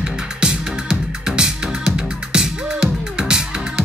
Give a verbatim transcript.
(no speech)